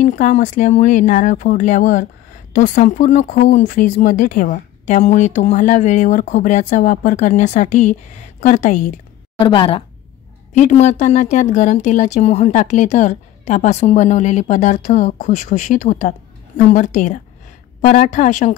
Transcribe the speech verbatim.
काम असल्यामुळे नारळ फोडल्यावर तो संपूर्ण खोवून फ्रीजमध्ये ठेवा, त्यामुळे तुम्हाला वेळेवर खोबऱ्याचा वापर करण्यासाठी करता येईल। नंबर बारा, पीठ मळताना त्यात गरम तेलाचे मोहन टाकले तर त्यापासून बनवलेले पदार्थ खुशखुशीत होतात। नंबर तेरा, पराठा शंकर